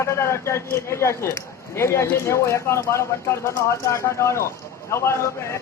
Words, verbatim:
અઠ્યાસી નેવ્યાસી નેવ્યાસી નેવું એકાણું બાણું પંચાણું છન્નું સાત આઠ નવ્વાણું નવ્વાણું રૂપિયા